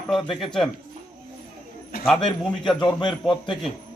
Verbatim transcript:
আপনারা দেখেছেন তাদের ভূমিকা জন্মের পর থেকে